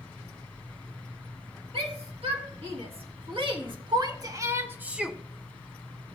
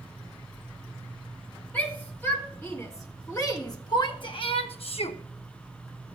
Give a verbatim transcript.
Mister Penis, please point and shoot.